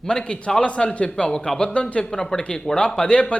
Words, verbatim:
మనకి చాలాసార్లు చెప్పాం, ఒక అబద్ధం చెప్పినప్పటికీ కూడా పదే పదే